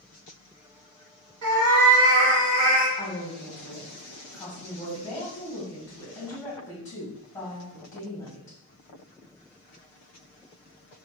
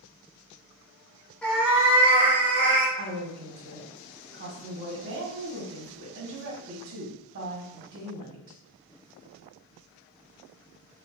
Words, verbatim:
I will begin today, casting the word there and will into it, and directly to fire or daylight.